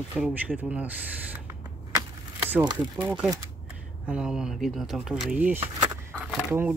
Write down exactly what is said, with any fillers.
Коробочка это у нас селфи-палка. Она, вон, видно, там тоже есть. Потом